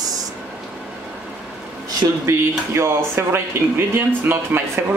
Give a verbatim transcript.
should be your favorite ingredients, not my favorite.